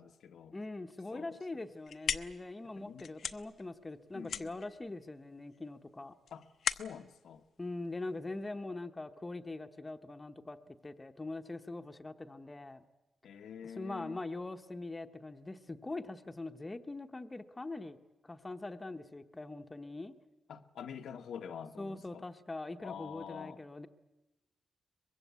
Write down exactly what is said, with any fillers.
ですけど、うん、すごいらしいですよね。全然今持ってる、私も持ってますけど、なんか違うらしいですよ、全然機能とか。あ、そうなんですか。うん、でなんか全然もうなんかクオリティが違うとかなんとかって言ってて、友達がすごい欲しがってたんで、えー、まあまあ様子見でって感じですごい、確かその税金の関係でかなり加算されたんですよ、一回本当に。あ、アメリカの方ではそうそう、確かいくらか覚えてないけど。